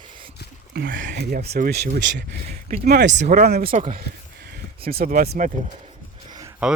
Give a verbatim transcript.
Я все вище, вище піднімаюсь, гора невисока, сімсот двадцять метрів.